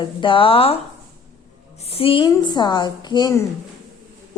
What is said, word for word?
Da, sin, sakin.